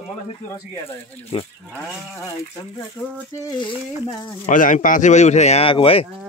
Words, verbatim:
आज हामी पाँचै बजी उठेर यहाँ आएको है।